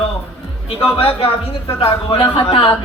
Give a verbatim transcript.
Ikaw ba, Gabi, nagtatago ka ng mga